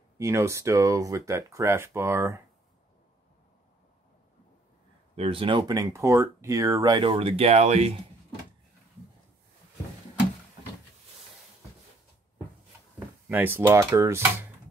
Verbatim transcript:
Eno stove with that crash bar. There's an opening port here right over the galley. Nice lockers.